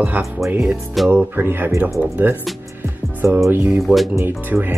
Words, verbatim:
halfway, it's still pretty heavy to hold this. So you would need two hands.